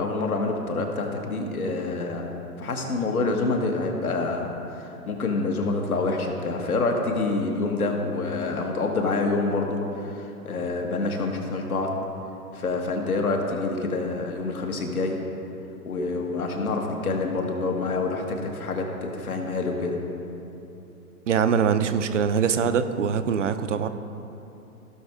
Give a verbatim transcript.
اول مره اعمله بالطريقه بتاعتك دي، فحاسس ان موضوع العزومه ده هيبقى ممكن العزومه تطلع وحشه وبتاع، فايه رايك تيجي اليوم ده وتقضي معايا يوم برضه، بقالنا شويه ما شفناش بعض، فانت ايه رايك تيجي لي كده يوم الخميس الجاي، وعشان نعرف نتكلم برضه نقعد معايا، ولو احتجتك في حاجه تفهمها لي وكده. يا عم انا ما عنديش مشكله، انا هاجي اساعدك وهاكل معاكوا طبعا.